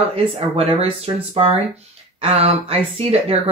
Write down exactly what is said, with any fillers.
is or whatever is transpiring. Um, I see that they're going